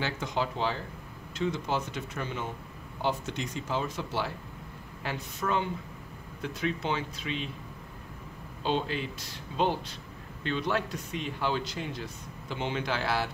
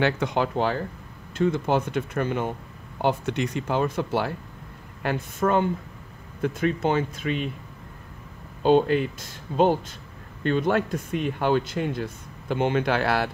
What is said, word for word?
Connect the hot wire to the positive terminal of the D C power supply, and from the three point three oh eight volt we would like to see how it changes the moment I add